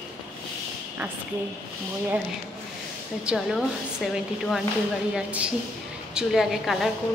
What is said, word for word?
আজকে বই আনে। তো চলো সেভেন্টি টু আন্টির বাড়ি যাচ্ছি। চুলে আগে কালার করব।